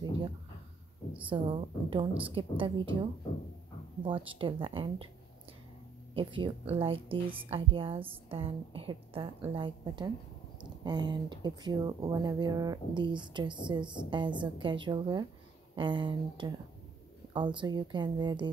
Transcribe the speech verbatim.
video, so don't skip the video, watch till the end. If you like these ideas, then hit the like button, and if you wanna wear these dresses as a casual wear, and also you can wear these